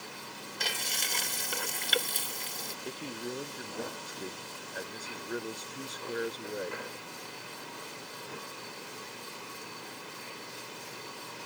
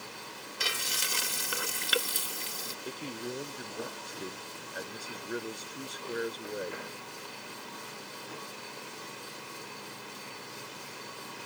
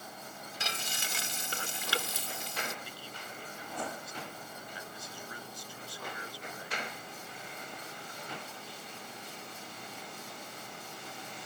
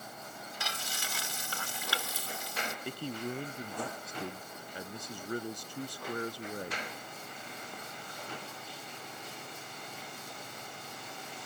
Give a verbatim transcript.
Icky warmed and breakfasted at Missus Riddle's two squares away.